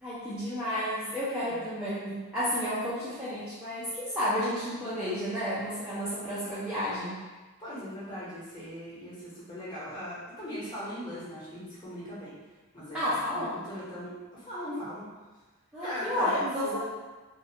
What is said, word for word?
Ai, que demais! Eu quero também. Assim, é um pouco diferente, mas quem sabe a gente não planeja, né? Vai ser a nossa próxima viagem. Pois é, verdade, ia ser, ia ser super legal. Ah, e também eles falam inglês, né? Acho que a gente se comunica bem. Mas é, Ah, é uma fala? cultura tão. Falam, falam. Ah, que É, ótimo. é, Não sim.